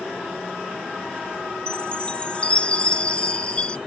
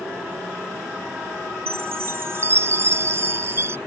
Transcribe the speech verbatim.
(no speech)